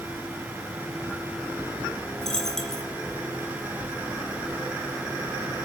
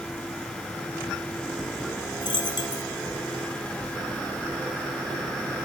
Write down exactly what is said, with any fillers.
(no speech)